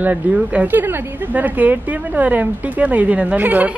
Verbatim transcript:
Duke K T M വരെ M T ക്ക് എഴുതിന് എന്നാലും